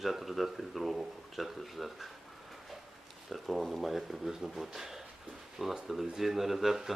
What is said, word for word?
Вже розетка з другого боку, вже розетка. Такого не має приблизно бути. У нас телевізійна розетка.